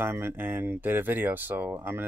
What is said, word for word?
time and did a video, so I'm gonna